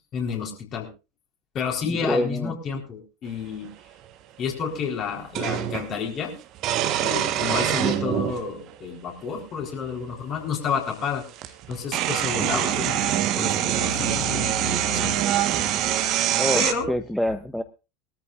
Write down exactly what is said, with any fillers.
en el hospital, pero así al mismo Bueno, tiempo. Y, y es porque la, la alcantarilla, como es un método del vapor, por decirlo de alguna forma, no estaba tapada. Entonces eso volaba y por eso quedaba así la, la situación. oh, Pero, qué, vaya, vaya.